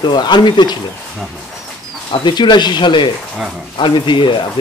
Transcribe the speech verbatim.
তো আর্মিতে ছিলেন আপনি চুরাশি সালে আর্মি থেকে